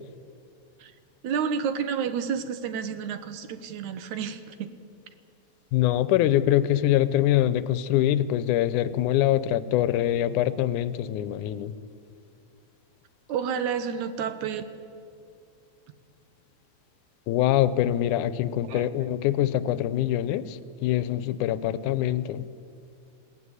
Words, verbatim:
Lo único que no me gusta es que estén haciendo una construcción al frente. No, pero yo creo que eso ya lo terminaron de construir, pues debe ser como la otra torre de apartamentos, me imagino. Ojalá eso no tape. Wow, pero mira, aquí encontré uno que cuesta cuatro millones y es un super apartamento.